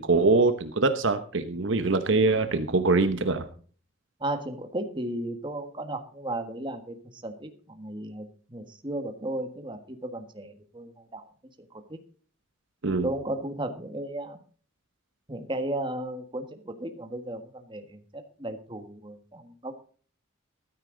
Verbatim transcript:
Cổ truyện cổ tích sao? Truyện ví dụ là cái ờ, truyện cổ Grimm chẳng hạn. À, truyện cổ tích thì tôi cũng có đọc, nhưng mà đấy là cái sở thích của ngày ngày xưa của tôi, tức là khi tôi còn trẻ thì tôi hay đọc cái truyện cổ tích. Tôi Ừ. cũng có thu thập những cái uh, những cái uh, cuốn truyện cổ tích mà bây giờ cũng còn để chất đầy tủ trong góc